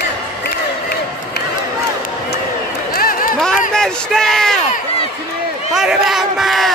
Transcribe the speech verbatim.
محمد اشتاق! هاري محمد!